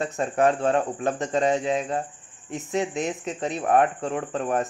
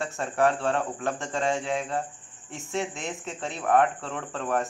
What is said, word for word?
तक सरकार द्वारा उपलब्ध कराया जाएगा। इससे देश के करीब आठ करोड़ प्रवासी